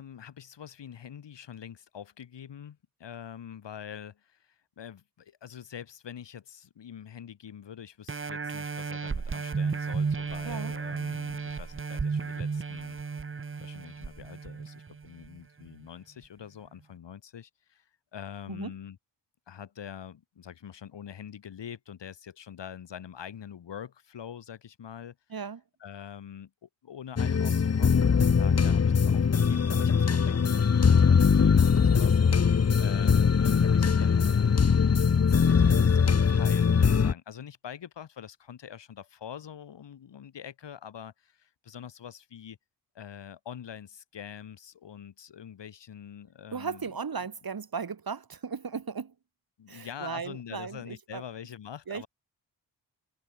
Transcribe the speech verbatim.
Hm, habe ich so was wie 'n Handy schon längst aufgegeben, ähm, weil, äh, w also, selbst wenn ich jetzt ihm 'n Handy geben würde, ich wüsste jetzt nicht, was er damit anstellen sollte, Ja. weil, ähm, ich weiß nicht, der hat jetzt schon die letzten ich weiß schon gar nicht mehr, wie alt er ist. Ich glaube irgendwie neunzig oder so, Anfang neunzig. Mhm. Ähm, hat der, sage ich mal, schon ohne Handy gelebt und der ist jetzt schon da in seinem eigenen Workflow, sage ich mal, Ja. ähm, o ohne einen auszukommen. Von daher habe ich das aufgegeben, aber ich habe so direkt verschiedene Alternativen. Also, ähm, wie ein bisschen sagen. Also, nicht beigebracht, weil das konnte er schon davor so um um die Ecke, aber besonders so was wie, äh, Online-Scams und irgendwelchen, Du hast ihm ähm Online-Scams beigebracht? Ja, also, Nein, ne, dass nein, er nicht ich selber welche macht, ja, aber ich